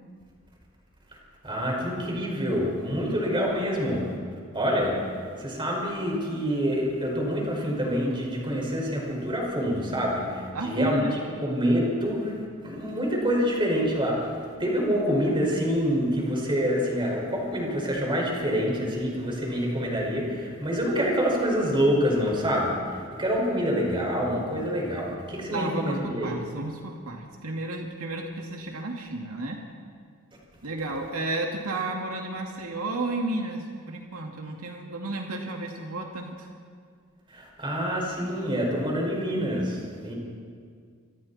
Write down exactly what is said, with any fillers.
Ah, que incrível! Muito legal mesmo. Olha, você sabe que eu estou muito afim também de, de conhecer assim, a cultura a fundo, sabe? De realmente comer tudo, muita coisa diferente lá. Teve alguma comida assim que você, assim, ah, qual comida que você achou mais diferente, assim, que você me recomendaria? Mas eu não quero aquelas coisas loucas, não, sabe? Eu quero uma comida legal, uma coisa legal. O que que você me Tá, vamos por recomendaria? partes, vamos por partes. Primeiro, primeiro tu precisa chegar na China, né? Legal. É, tu tá morando em Maceió ou em Minas, por enquanto? Eu não tenho, eu não lembro da última vez que tu voou tanto. Ah, sim, é, tô morando em Minas.